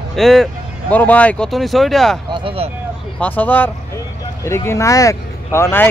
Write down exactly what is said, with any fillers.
এ বড় ভাই কত নিছ ওইটা? পাঁচ হাজার। পাঁচ হাজার। এটা কি নায়ক? হ্যাঁ নায়ক।